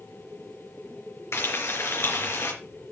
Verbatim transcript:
(no speech)